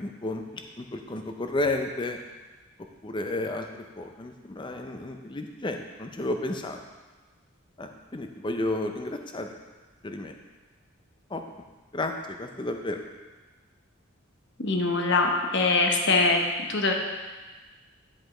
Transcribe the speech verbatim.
con tutto il conto corrente oppure altre cose. Mi sembra intelligente, non ci avevo pensato. Eh, quindi ti voglio ringraziare per il suggerimento. Ottimo, grazie, grazie davvero. Di nulla, e se tu